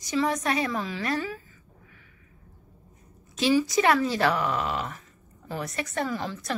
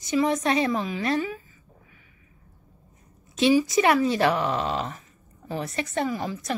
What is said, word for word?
심어서 해먹는 김치랍니다. 어, 색상 엄청